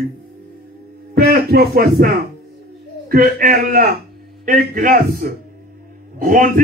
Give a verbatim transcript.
Père trois fois saint, que air là et grâce grandit